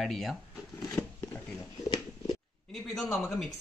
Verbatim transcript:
Add ചെയ്യാം. Cut ചെയ്തോ. ഇനിയിപ്പോൾ ഇതൊന്നും നമുക്ക് മിക്സ്